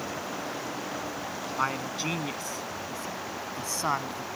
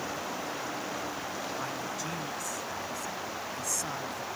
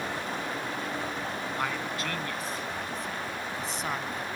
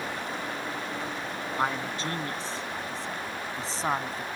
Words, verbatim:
I am a genius, he said. The son